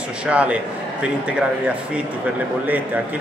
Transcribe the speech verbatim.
sociale per integrare gli affitti, per le bollette, anche